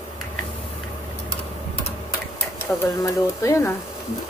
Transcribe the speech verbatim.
Tagal maluto yan ah.